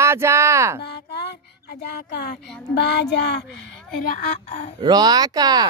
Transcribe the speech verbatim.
बाजा बाकार अजाकार बाजा राकार